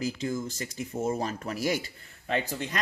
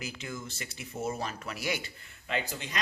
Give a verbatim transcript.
forty-two, sixty-four, one twenty-eight, right? So we have